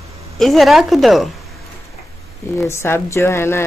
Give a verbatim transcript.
इसे रख दो। ये सब जो है ना